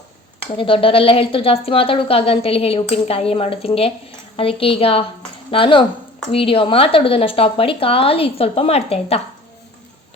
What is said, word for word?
ಮತ್ತು ದೊಡ್ಡವರೆಲ್ಲ ಹೇಳ್ತಾರೆ ಜಾಸ್ತಿ ಮಾತಾಡೋಕ್ಕಾಗ ಅಂತೇಳಿ ಹೇಳಿ ಉಪ್ಪಿನಕಾಯಿ ಮಾಡೋದು ಹಿಂಗೆ. ಅದಕ್ಕೆ ಈಗ ನಾನು ವಿಡಿಯೋ ಮಾತಾಡೋದನ್ನು ಸ್ಟಾಪ್ ಮಾಡಿ ಖಾಲಿ ಸ್ವಲ್ಪ ಮಾಡ್ತೆ ಆಯಿತಾ.